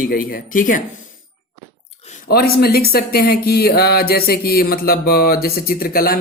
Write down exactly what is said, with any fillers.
दी गई है, ठीक है। और इसमें लिख सकते हैं कि जैसे कि मतलब जैसे चित्रकला